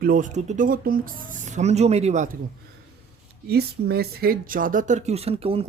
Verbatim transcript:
Close to. तो देखो तुम समझो मेरी बात को, इसमें से ज़्यादातर क्वेश्चन कौन